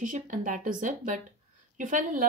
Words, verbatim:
relationship and that is it, but you fell in love